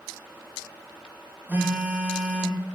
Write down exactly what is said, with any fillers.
(no speech)